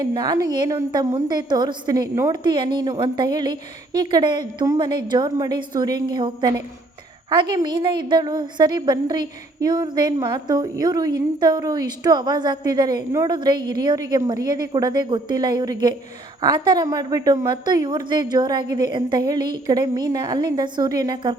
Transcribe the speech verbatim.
ನಾನು ಏನು ಅಂತ ಮುಂದೆ ತೋರಿಸ್ತೀನಿ, ನೋಡ್ತೀಯ ನೀನು ಅಂತ ಹೇಳಿ ಈ ಕಡೆ ತುಂಬಾ ಜೋರು ಮಾಡಿ ಸೂರ್ಯಂಗೆ ಹೋಗ್ತಾನೆ. ಹಾಗೆ ಮೀನಾ ಇದ್ದಳು, ಸರಿ ಬನ್ನಿರಿ, ಇವ್ರದ್ದೇನು ಮಾತು, ಇವರು ಇಂಥವರು ಇಷ್ಟು ಆವಾಜ್ ಆಗ್ತಿದ್ದಾರೆ, ನೋಡಿದ್ರೆ ಹಿರಿಯವರಿಗೆ ಮರ್ಯಾದೆ ಕೊಡೋದೇ ಗೊತ್ತಿಲ್ಲ ಇವರಿಗೆ, ಆ ಥರ ಮಾಡಿಬಿಟ್ಟು ಮತ್ತು ಇವ್ರದ್ದೇ ಜೋರಾಗಿದೆ ಅಂತ ಹೇಳಿ ಈ ಕಡೆ ಮೀನಾ ಅಲ್ಲಿಂದ ಸೂರ್ಯನ ಕರ್